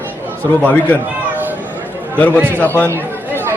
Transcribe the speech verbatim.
सर्व भाविकांना दरवर्षीच आपण